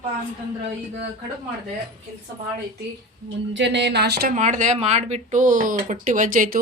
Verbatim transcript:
ಅಂತಂದ್ರೆ ಈಗ ಕಡುಬು ಮಾಡಿದೆ, ಕೆಲಸ ಭಾಳ ಐತಿ. ಮುಂಜಾನೆ ನಾಷ್ಟ ಮಾಡಿದೆ, ಮಾಡಿಬಿಟ್ಟು ಹೊಟ್ಟೆ ವಜ್ಜಾಯಿತು.